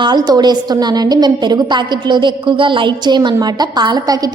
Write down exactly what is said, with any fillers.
పాలు తోడేస్తున్నానండి. మేము పెరుగు ప్యాకెట్లోది ఎక్కువగా లైక్ చేయమన్నమాట. పాల ప్యాకెట్